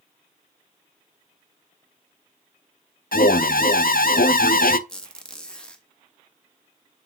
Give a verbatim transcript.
Warning, warning, warning.